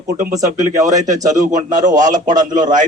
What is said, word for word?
కుటుంబ సభ్యులకు ఎవరైతే చదువుకుంటున్నారో వాళ్ళకు కూడా అందులో రాయితీ